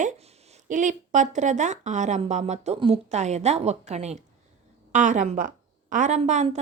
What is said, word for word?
ಇಲ್ಲಿ ಪತ್ರದ ಆರಂಭ ಮತ್ತು ಮುಕ್ತಾಯದ ಒಕ್ಕಣೆ. ಆರಂಭ ಆರಂಭ ಅಂತ